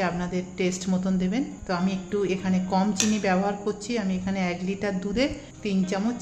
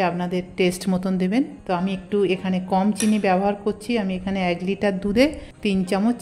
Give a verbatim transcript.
আপনাদের টেস্ট মতন দেবেন। তো আমি একটু এখানে কম চিনি ব্যবহার করছি। আমি এখানে এক লিটার দুধে তিন চামচ